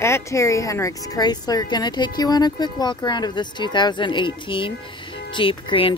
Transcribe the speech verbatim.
at Terry Henricks Chrysler. Gonna take you on a quick walk around of this two thousand eighteen Jeep Grand